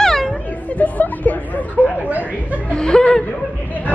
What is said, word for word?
It's a circus.